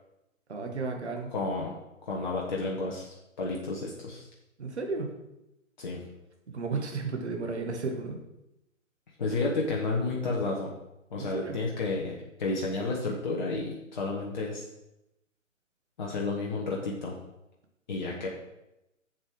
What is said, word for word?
Ah, qué bacán. con, con abatir lenguas, palitos estos. ¿En serio? Sí. ¿Y como cuánto tiempo te demora en hacer uno? Pues fíjate que no es muy tardado. O ¿En sea, serio? tienes que, que diseñar la estructura y solamente es hacer lo mismo un ratito. Y ya que.